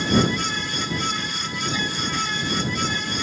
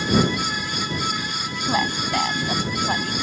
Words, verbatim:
Bless them, that's funny.